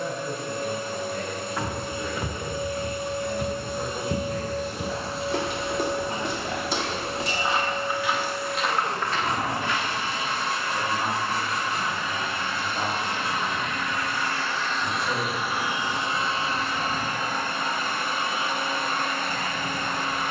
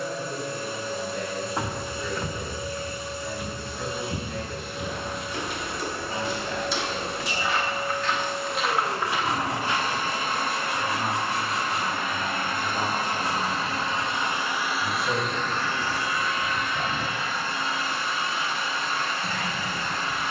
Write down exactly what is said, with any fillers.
Competition is not going away. It's just a great approach. And the purpose of doing this is um, not abstract. It's about um, prognostics and um, hypotheses and choices.